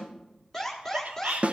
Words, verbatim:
(no speech)